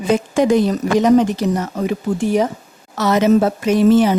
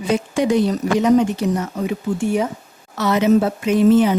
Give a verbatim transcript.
വ്യക്തതയും വിലമതിക്കുന്ന ഒരു പുതിയ ആരംഭ പ്രേമിയാണ്